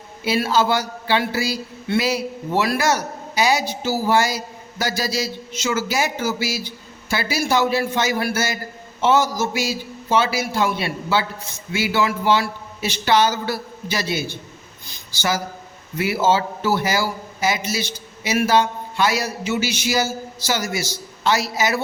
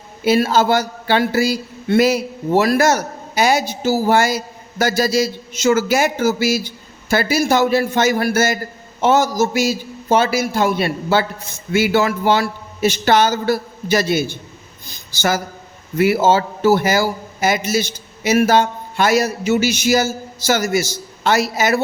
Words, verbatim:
in our country may wonder as to why the judges should get rupees thirteen thousand five hundred or rupees fourteen thousand, but we don't want starved judges. Sir, we ought to have at least in the higher judicial service. I advocate